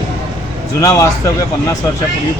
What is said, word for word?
जुना वास्तव्य पन्नास वर्षापूर्वी